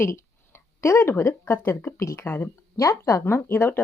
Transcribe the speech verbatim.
பிடி. திருடுவது கர்த்தருக்கு பிடிக்காது. யாத்ராகமம் இருபத்தி